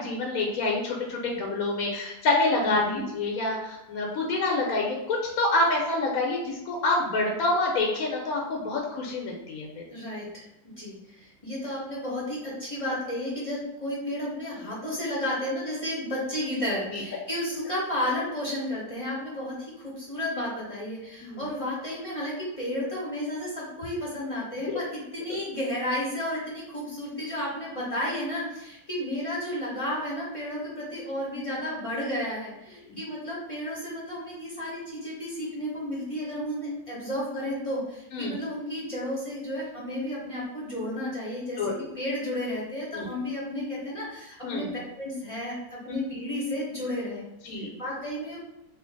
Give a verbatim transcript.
जीवन लेके आइए छोटे-छोटे गमलों में, चने लगा दीजिए या न पुदीना लगाइए, कुछ तो आप ऐसा लगाइए जिसको आप बढ़ता हुआ देखें ना तो आपको बहुत खुशी मिलती है फिर। राइट। जी। ये तो आपने बहुत ही अच्छी बात कही है कि जब कोई पेड़ अपने हाथों से लगाते हैं ना, जैसे एक बच्चे की तरह, जी। कि उसका पालन-पोषण करते हैं। आपने बहुत ही खूबसूरत बात बताई है। और हुँ, वाक़ई में हालाँकि पेड़ तो हमेशा से सबको ही पसंद आते हैं, पर बिल्कुल। इतनी गहराई से और इतनी खूबसूरती जो आपने बताई है ना, कि मेरा जो लगाव है ना पेड़ों के प्रति और भी ज़्यादा बढ़ गया है। कि मतलब पेड़ों से मतलब हमें ये सारी चीज़ें भी सीखने को मिलती है, अगर हम उन्हें ऑब्ज़र्व करें तो। कि हुँ, मतलब उनकी जड़ों से जो है हमें भी अपने आप को जोड़ना चाहिए, जैसे कि जोड़िए। पेड़ जुड़े रहते हैं तो हुँ, हम भी अपने कहते हैं ना, अपने हुँ, पेरेंट्स है, हुँ, अपनी पीढ़ी से जुड़े रहें। जी। वाक़ई में